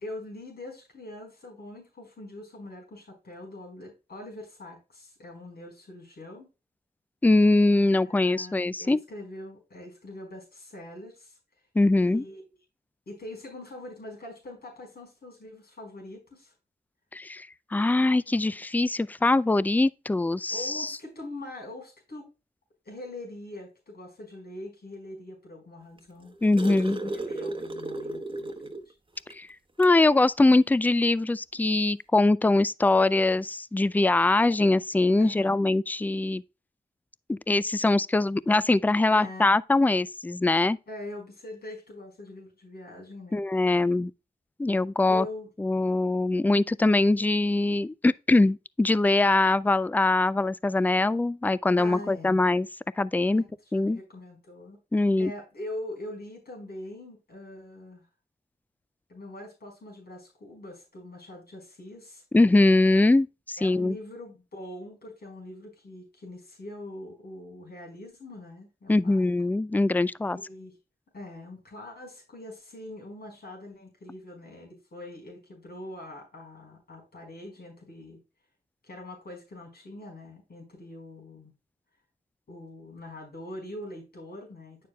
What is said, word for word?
Eu li desde criança O Homem que Confundiu Sua Mulher com o Chapéu, do Oliver Sacks. É um neurocirurgião. Hum, não conheço Ele esse. escreveu, é, escreveu best-sellers. Uhum. E, e tem o segundo favorito, mas eu quero te perguntar quais são os teus livros favoritos. Ai, que difícil. Favoritos? Ou os que tu, ou os que tu releria, que tu gosta de ler e que releria por alguma razão. Uhum. Ah, eu gosto muito de livros que contam histórias de viagem, assim, geralmente esses são os que eu, assim, para relaxar são esses, né? É, eu observei que tu gosta de livro de viagem, né? É, eu gosto eu... muito também de, de ler a, Val, a Valesca Zanello, aí quando é uma ah, coisa é. mais acadêmica, assim. Me recomendou. É, eu, eu li também uh, Memórias Póstumas de Brás Cubas, do Machado de Assis. Uhum, sim. É um livro bom, porque é um livro que, que inicia o, o realismo, né? É um, uhum, um grande clássico. E, é, um clássico, e assim, o Machado, ele é incrível, né? Ele foi, ele quebrou a, a, a parede entre, que era uma coisa que não tinha, né? Entre o, o narrador e o leitor, né? Então,